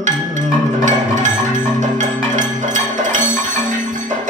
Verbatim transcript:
(no speech)